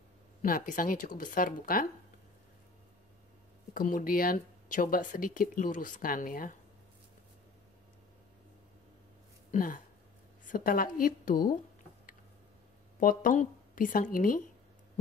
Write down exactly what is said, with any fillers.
Nah, pisangnya cukup besar bukan? Kemudian coba sedikit luruskan ya. Nah, setelah itu potong pisang ini